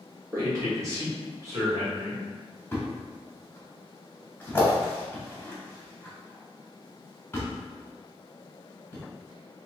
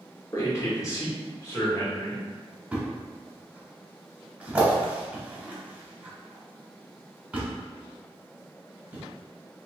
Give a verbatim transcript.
Pray take a seat, Sir Henry.